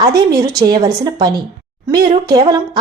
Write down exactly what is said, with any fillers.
అదే మీరు చేయవలసిన పని. మీరు కేవలం